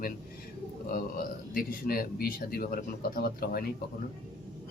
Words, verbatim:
দেখে শুনে বিয়ে শাদীর ব্যাপারে কোনো কথাবার্তা হয়নি কখনো?